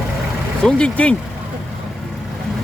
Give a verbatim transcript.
สูงจริงๆ